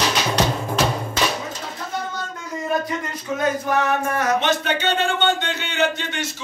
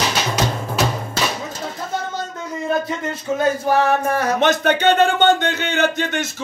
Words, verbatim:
مشت قدر من د غیرت دشکل ایزوان مشت قدر من د غیرت دشکل